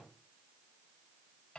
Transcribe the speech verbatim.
(no speech)